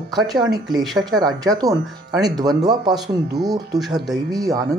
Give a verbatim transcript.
दुःखाच्या आणि क्लेशाच्या राज्यातून आणि द्वंद्वापासून दूर तुझ्या दैवी आनंद